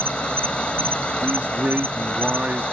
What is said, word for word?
These G's and Y's